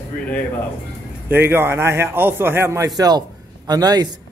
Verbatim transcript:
Three and a half hours. There you go. And I ha also have myself a nice